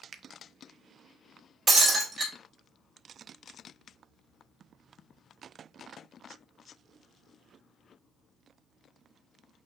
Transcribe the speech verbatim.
(no speech)